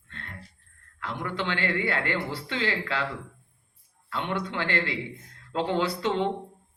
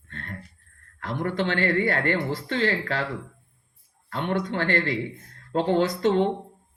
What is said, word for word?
అమృతం అనేది అదేం వస్తువేం కాదు. అమృతం అనేది ఒక వస్తువు